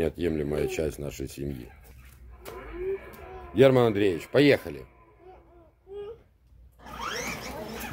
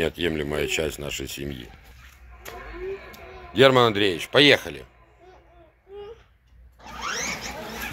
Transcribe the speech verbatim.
Неотъемлемая часть нашей семьи. Герман Андреевич, поехали!